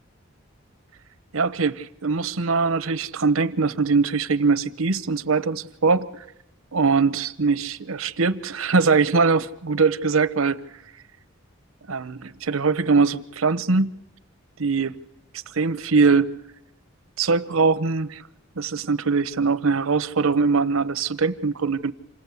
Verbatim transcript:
Ja, okay. Da muss man natürlich dran denken, dass man die natürlich regelmäßig gießt und so weiter und so fort und nicht erstirbt, sage ich mal auf gut Deutsch gesagt, weil ähm, ich hatte häufiger mal so Pflanzen, die extrem viel Zeug brauchen. Das ist natürlich dann auch eine Herausforderung, immer an alles zu denken im Grunde genommen.